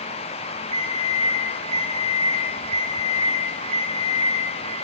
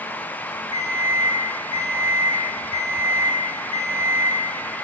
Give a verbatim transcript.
(no speech)